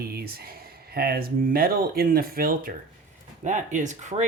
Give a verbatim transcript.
has metal in the filter. That is crazy.